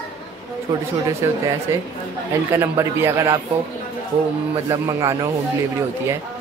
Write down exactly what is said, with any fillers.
छोटे छोटे से होते हैं ऐसे। इनका नंबर भी अगर आपको होम मतलब मंगाना होम डिलीवरी होती है।